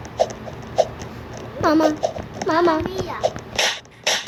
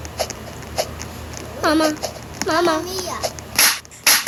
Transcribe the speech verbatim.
Mama, mama.